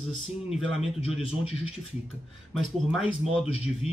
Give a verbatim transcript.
assim, nivelamento de horizonte justifica. Mas por mais modos de vida,